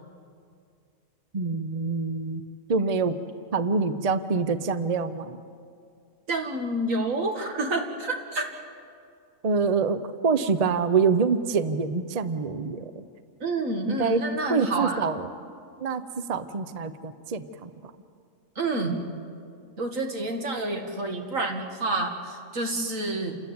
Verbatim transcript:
嗯，就没有考虑比较低的酱料吗？酱油，呃，或许吧，我有用减盐酱油耶，应该嗯嗯，那那会至好啊，少，那至少听起来比较健康吧。嗯，我觉得检验酱油也可以，不然的话就是